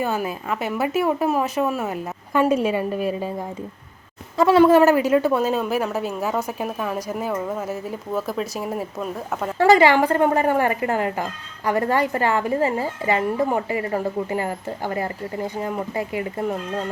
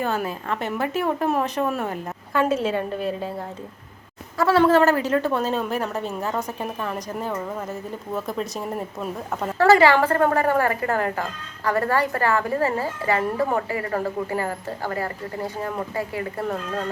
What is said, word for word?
വന്നേ ആ പെമ്പട്ടി ഒട്ടും മോശമൊന്നുമല്ല. കണ്ടില്ലേ രണ്ടുപേരുടെയും കാര്യം. അപ്പോൾ നമുക്ക് നമ്മുടെ വീട്ടിലോട്ട് പോകുന്നതിന് മുമ്പേ നമ്മുടെ വിങ്കാ റോസൊക്കെ ഒന്ന് കാണിച്ചതേ ഉള്ളൂ. നല്ല രീതിയിൽ പൂവൊക്കെ പിടിച്ചിങ്ങനെ നിൽപ്പുണ്ട്. അപ്പോൾ നമ്മുടെ ഗ്രാമശ്രീ പെമ്പിള്ളേരെ നമ്മൾ ഇറക്കിയിടാണ് കേട്ടോ. അവരിതാ ഇപ്പോൾ രാവിലെ തന്നെ രണ്ട് മുട്ട ഇട്ടിട്ടുണ്ട് കൂട്ടിനകത്ത്. അവരെ ഇറക്കിയിട്ടതിന് ശേഷം ഞാൻ മുട്ടയൊക്കെ എടുക്കുന്നുണ്ട്.